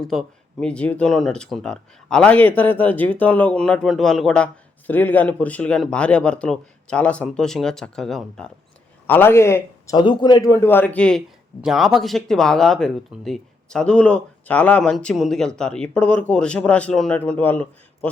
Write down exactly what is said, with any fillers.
తో మీ జీవితంలో నడుచుకుంటారు. అలాగే ఇతర ఇతర జీవితంలో ఉన్నటువంటి వాళ్ళు కూడా స్త్రీలు కానీ పురుషులు కానీ భార్యాభర్తలు చాలా సంతోషంగా చక్కగా ఉంటారు. అలాగే చదువుకునేటువంటి వారికి జ్ఞాపక శక్తి బాగా పెరుగుతుంది. చదువులో చాలా మంచి ముందుకెళ్తారు. ఇప్పటి వరకు వృషభ రాశిలో ఉన్నటువంటి వాళ్ళు